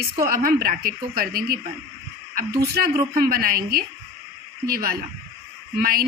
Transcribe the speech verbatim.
इसको अब हम ब्रैकेट को कर देंगे बंद। अब दूसरा ग्रुप हम बनाएंगे ये वाला माइनस